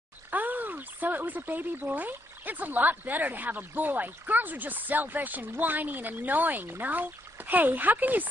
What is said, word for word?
Oh, so it was a baby boy? It's a lot better to have a boy. Girls are just selfish and whiny and annoying, you know? Hey, how can you